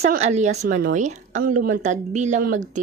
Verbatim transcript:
Isang alias Manoy ang lumantad bilang magti